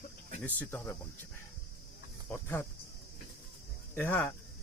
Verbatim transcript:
ନିଶ୍ଚିତ ଭାବେ ବଞ୍ଚିବେ। ଅର୍ଥାତ୍ ଏହା